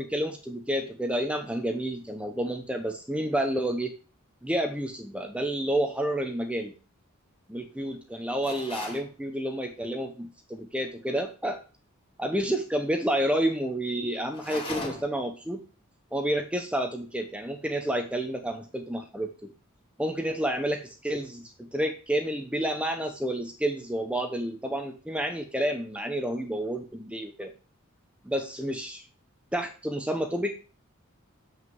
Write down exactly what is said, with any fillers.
بيتكلموا في توبيكات وكده. اي نعم كان جميل، كان موضوع ممتع، بس مين بقى اللي هو جه؟ جه ابي يوسف بقى، ده اللي هو حرر المجال من القيود. كان الاول عليهم قيود اللي هم يتكلموا في توبيكات وكده. ابي يوسف كان بيطلع يرايم، واهم حاجه يكون المستمع مبسوط، هو بيركزش على توبيكات. يعني ممكن يطلع يتكلم لك عن مشكلته مع حبيبته، ممكن يطلع يعمل لك سكيلز في تراك كامل بلا معنى سوى السكيلز وبعض ال... طبعا في معاني الكلام، معاني رهيبه وورد بلاي وكده، بس مش تحت مسمى توبيك.